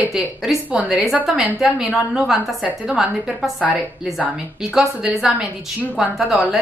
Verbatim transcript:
dovete rispondere esattamente almeno a novantasette domande per passare l'esame. Il costo dell'esame è di cinquanta dollari